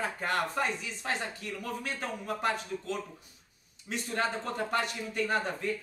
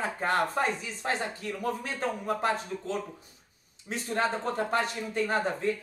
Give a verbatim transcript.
cá, faz isso, faz aquilo, movimenta uma parte do corpo misturada com outra parte que não tem nada a ver.